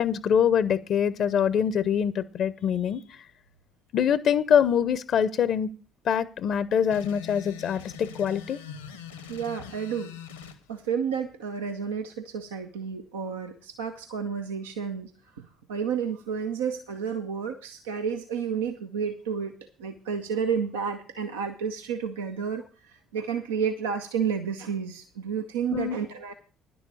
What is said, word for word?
Sometimes grow over decades as audience reinterpret meaning. Do you think a movie's culture impact matters as much as its artistic quality? Yeah, I do. A film that uh, resonates with society or sparks conversations or even influences other works carries a unique weight to it. Like cultural impact and artistry together, they can create lasting legacies. Do you think that internet?